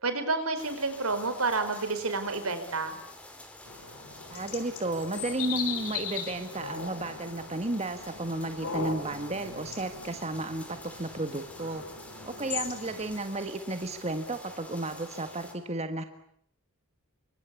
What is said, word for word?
Puwede bang may simpleng promo para mabilis silang maibenta? Ah, ganito, madaling mong maibebenta ang mabagal na paninda sa pamamagitan ng bundle o set kasama ang patok na produkto. O kaya maglagay ng maliit na diskwento kapag umabot sa partikular na